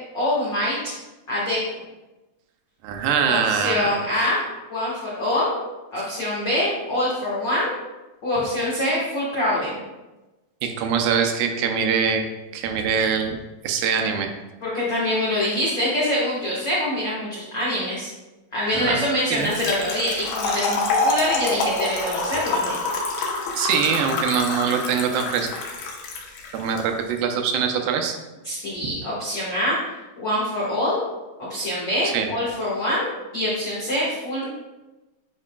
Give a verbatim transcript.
O might A D. Ajá. Opción A, one for all. Opción B, all for one. U opción C, full crowding. ¿Y cómo sabes que, que mire, que mire el, ese anime? Porque también me lo dijiste, es que según yo sé, miran muchos animes. Al menos ah, eso mencionaste el otro día y como es muy popular, yo dije debe conocerlo. Sí, aunque no, no lo tengo tan fresco. ¿Me repetir las opciones otra vez? Sí, opción A, one for all. Opción B, sí. all for one. Y opción C, full